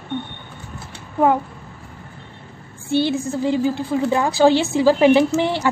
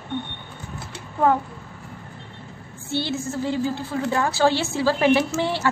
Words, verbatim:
Wow see this is a very beautiful रुद्राक्ष। और ये silver pendant में